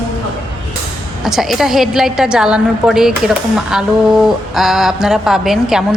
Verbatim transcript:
আচ্ছা, এটা হেডলাইটটা জ্বালানোর পরে কীরকম আলো আপনারা পাবেন, কেমন